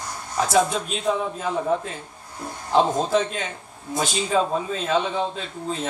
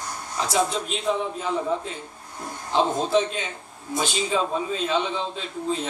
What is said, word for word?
अच्छा, अब जब ये ताला आप यहाँ लगाते हैं, अब होता क्या है, मशीन का वन वे यहाँ लगा होता है, टू वे यहाँ